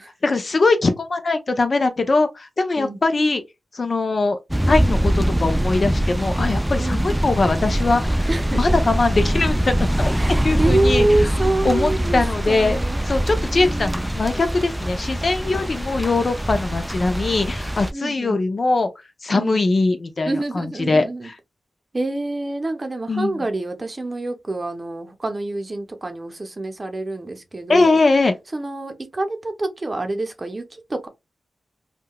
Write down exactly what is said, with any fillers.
だからすごい着込まないとダメだけど、でもやっうん。ぱり、その、タイのこととか思い出しても、あ、やっぱりうん。寒い方が私はまだ我慢できるんだなっていう風にええ、そうな思ったんですか。ので、そう、ちょっと千秋さんと真逆ですね。自然よりもヨーロッパの街並み、うんうん。暑いよりも寒いみたいな感じで。ええ、なんかでもうん。ハンガリー、私もよくあの、他の友人とかにお勧めされるんですけえええど、えええ。その、行かれた時はあれですか、雪とか